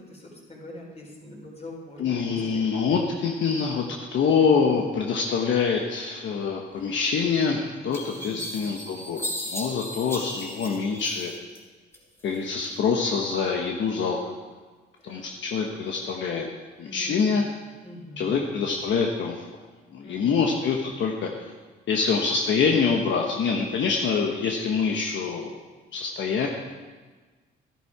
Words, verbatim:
ты, собственно говоря, ответственный был за уборку после? М, ну вот именно, вот кто предоставляет, э, помещение, тот ответственен за уборку. Но зато с него меньше, как говорится, спроса за еду завтраком. Потому что человек предоставляет помещение, М, мгм. человек предоставляет комфорт. Ну, ему остается только, если он в состоянии, убраться. Не, ну конечно, если мы еще в состоянии